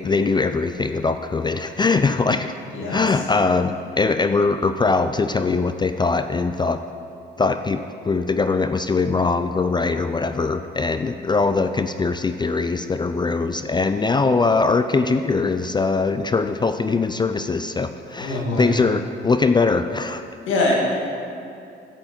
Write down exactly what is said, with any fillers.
They knew everything about COVID. like, yes. um, and, and we're, we're proud to tell you what they thought and thought thought people, the government was doing wrong or right or whatever, and all the conspiracy theories that arose. And now uh, R F K Junior is uh, in charge of Health and Human Services, so mm-hmm. things are looking better. Yeah.